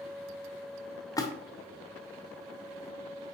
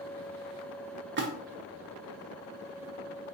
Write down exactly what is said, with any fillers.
(no speech)